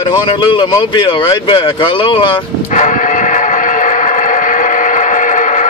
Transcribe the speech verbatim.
Honolulu Mobile, right back. Aloha.